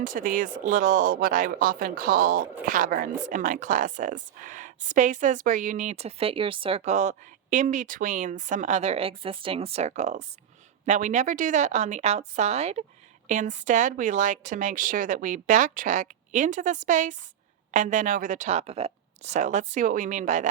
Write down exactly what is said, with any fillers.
into these little, what I often call caverns in my classes, spaces where you need to fit your circle in between some other existing circles. Now, we never do that on the outside. Instead, we like to make sure that we backtrack into the space and then over the top of it. So let's see what we mean by that.